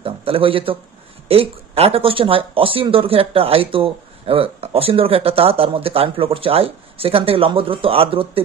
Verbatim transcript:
তাহলে হয়ে যেত। এই একটা কোশ্চেন হয়, অসীম দৈর্ঘ্যের একটা আয়ত, অসীম দৈর্ঘ্যের একটা তার, তার মধ্যে কারেন্ট ফ্লো করছে আই, সেখান থেকে লম্ব দূরত্ব আর দূরত্বে